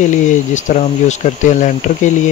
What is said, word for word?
के लिए जिस तरह हम यूज़ करते हैं लेंटर के लिए।